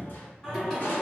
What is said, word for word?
(no speech)